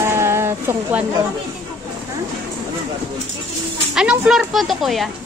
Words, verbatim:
Uh, Chongguan daw. Anong floor po to, kuya?